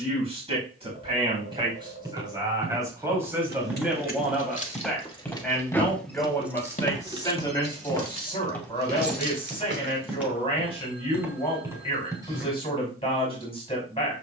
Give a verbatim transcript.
You stick to pancakes, says I, as close as the middle one of a stack. And don't go and mistake sentiments for syrup, or they'll be singing at your ranch and you won't hear it. They sort of dodged and stepped back.